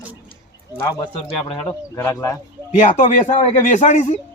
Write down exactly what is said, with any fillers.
લાવ બસો રૂપિયા આપણે હેડો ઘરાક લાયા બે તો વેસાવે કે વેસાણી છે